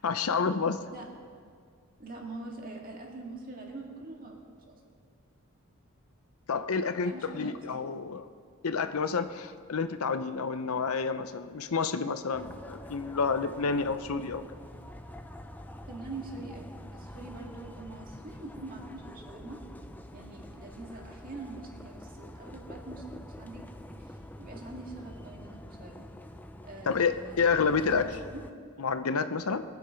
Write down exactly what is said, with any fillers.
على الشعب المصري. لا لا، ما هو ش- الاكل المصري غالبا كله غلط مش اصلا. طب ايه الاكل انا شايفه التقليدي، كده. او ايه الاكل مثلا اللي انت متعودين، او النوعيه مثلا مش مصري مثلا، لا لبناني او سوري او كده؟ لبناني وسوري قوي، السوري برضه مصري ما اعرفش عن شاورما، يعني لذيذة احيانا مصري بس اغلب الوقت مش مش عندي، مبقاش عندي شغف قوي ان انا اكل شاورما. طب ايه ايه اغلبيه الاكل؟ معجنات مثلا؟